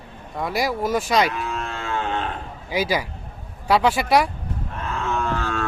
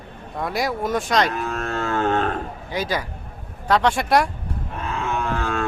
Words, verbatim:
তাহলে উনষাট এইটা, তার পাশেরটা